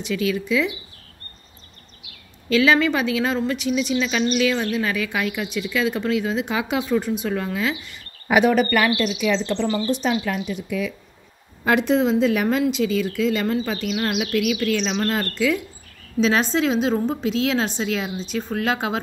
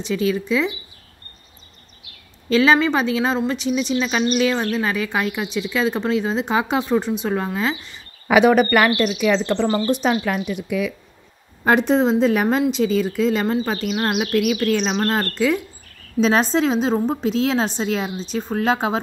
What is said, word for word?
செடி இருக்குது. எல்லாமே பார்த்திங்கன்னா ரொம்ப சின்ன சின்ன கண்ணுலேயே வந்து நிறைய காய் காய்ச்சிருக்கு. அதுக்கப்புறம் இது வந்து காக்கா ஃப்ரூட்னு சொல்லுவாங்க, அதோட பிளான்ட் இருக்குது. அதுக்கப்புறம் மங்குஸ்தான் பிளான்ட் இருக்குது. அடுத்தது வந்து லெமன் செடி இருக்குது. லெமன் பார்த்திங்கன்னா நல்ல பெரிய பெரிய லெமனாக இருக்குது. இந்த நர்சரி வந்து ரொம்ப பெரிய நர்சரியாக இருந்துச்சு. ஃபுல்லாக கவர்